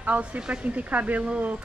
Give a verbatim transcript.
Alce pra quem tem cabelo